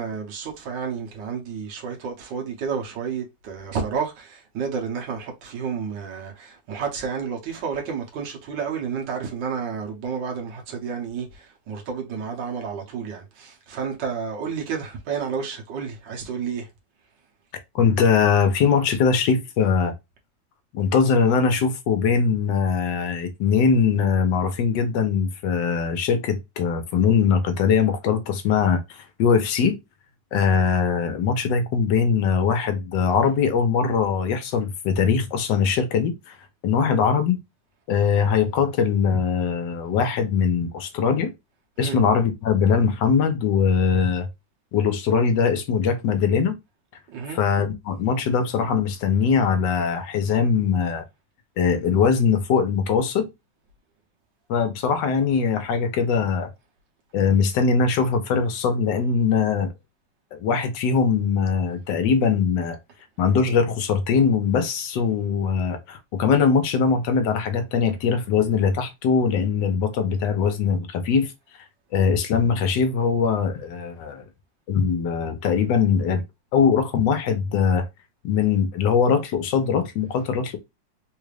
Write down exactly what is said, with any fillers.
بالصدفة يعني يمكن عندي شوية وقت فاضي كده وشوية فراغ نقدر ان احنا نحط فيهم محادثة يعني لطيفة، ولكن ما تكونش طويلة قوي، لان انت عارف ان انا ربما بعد المحادثة دي يعني ايه مرتبط بميعاد عمل على طول يعني. فانت قول لي كده، باين على وشك، قول لي عايز تقول لي ايه. كنت آه، في ماتش كده شريف، آه، منتظر ان انا اشوفه بين آه، اتنين آه، معروفين جدا في شركة آه، فنون قتالية مختلطة اسمها يو اف سي. الماتش ده يكون بين آه، واحد عربي، اول مرة يحصل في تاريخ اصلا الشركة دي ان واحد عربي آه، هيقاتل آه، واحد من استراليا. اسم مم. العربي ده بلال محمد، و... والاسترالي ده اسمه جاك ماديلينا. مهم. فالماتش ده بصراحة أنا مستنيه على حزام آه، آه، الوزن فوق المتوسط. فبصراحة يعني حاجة كده، آه، مستني إن أنا أشوفها بفارغ الصبر، لأن آه، واحد فيهم آه، تقريبا آه، ما عندوش غير خسارتين بس، و... آه، وكمان الماتش ده معتمد على حاجات تانية كتيرة في الوزن اللي تحته، لأن البطل بتاع الوزن الخفيف آه، اسلام مخاشيف هو آه، ال- تقريبا او رقم واحد آه، من اللي هو رطل قصاد رطل، مقاتل رطل